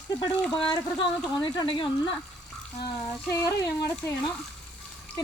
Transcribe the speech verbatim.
ഇഷ്ടപ്പെടും ഉപകാരപ്രദമാണെന്ന് തോന്നിയിട്ടുണ്ടെങ്കിൽ ഒന്ന് ഷെയർ ചെയ്യുകയും കൂടെ ചെയ്യണം.